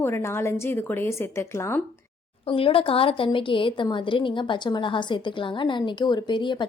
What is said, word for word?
ஒரு நாலஞ்சு இது கூடயே சேர்த்துக்கலாம். உங்களோட காரத்தன்மைக்கு ஏற்ற மாதிரி நீங்கள் பச்சை மிளகாய் சேர்த்துக்கலாங்க. நான் இன்றைக்கி ஒரு பெரிய பச்சை